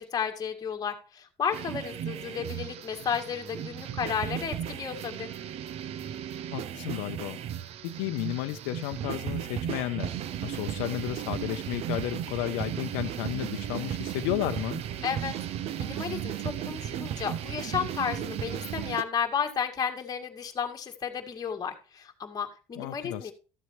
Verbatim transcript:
tercih ediyorlar. Markaların sürdürülebilirlik mesajları da günlük kararları etkiliyor tabii. Haklısın galiba. Peki minimalist yaşam tarzını seçmeyenler, ya sosyal medyada sadeleşme hikayeleri bu kadar yaygınken kendini dışlanmış hissediyorlar mı? Evet, minimalizm çok konuşulunca bu yaşam tarzını benimsemeyenler bazen kendilerini dışlanmış hissedebiliyorlar. Ama Makul minimalizmi aslında.